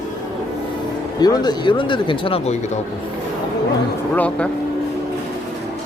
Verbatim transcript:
이런 데, 이런 데도 괜찮아 보이기도 하고. 음, 올라갈까요?